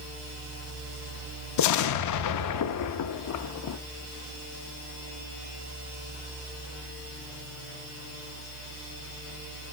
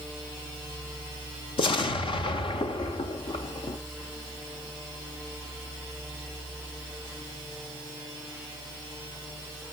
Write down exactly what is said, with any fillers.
(no speech)